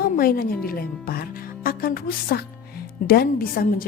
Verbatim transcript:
mainan yang dilempar akan rusak dan bisa menjadi